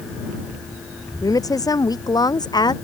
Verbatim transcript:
Rheumatism, weak lungs,